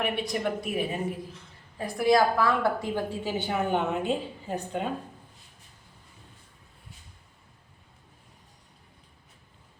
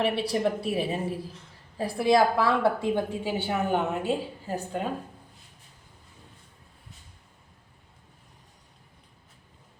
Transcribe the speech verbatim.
ਆਪਣੇ ਪਿੱਛੇ ਬੱਤੀ ਰਹਿ ਜਾਣਗੇ ਜੀ। ਇਸ ਤੋਂ ਵੀ ਆਪਾਂ ਬੱਤੀ ਬੱਤੀ ਤੇ ਨਿਸ਼ਾਨ ਲਾਵਾਂਗੇ ਇਸ ਤਰ੍ਹਾਂ।